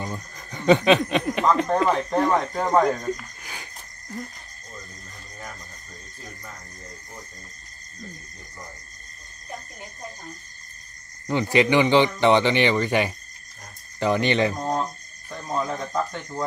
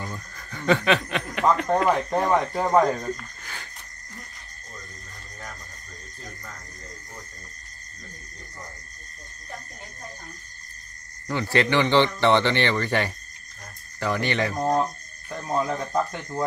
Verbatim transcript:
ปักเต้ไหวเต้ไหวเต้ไหวเลยโอ้ยมันมันง่ายมากครับเลยชื่อมากเลยโอ้ยจังเลยเรียบร้อยนู่นเสร็จนู่นก็ต่อตัวนี้พี่ชัยต่อนี่เลยใส่หม้อแล้วก็ตักใส่ถ้วย